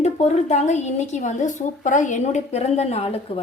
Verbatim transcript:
ரெண்டு பொருள் தாங்க இன்னைக்கு வந்து சூப்பராக என்னுடைய பிறந்த நாளுக்கு